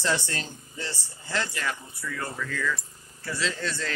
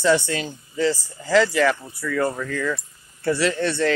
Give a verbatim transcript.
Accessing this hedge apple tree over here because it is a